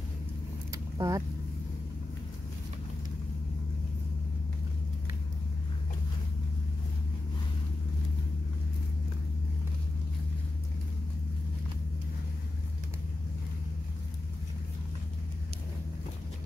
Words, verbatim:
เปิด